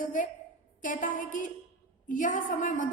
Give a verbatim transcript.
हुए कहता है कि यह समय